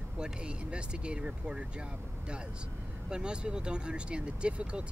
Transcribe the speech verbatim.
what a investigative reporter job does. But most people don't understand the difficulty